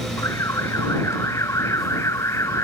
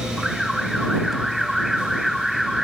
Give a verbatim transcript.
(no speech)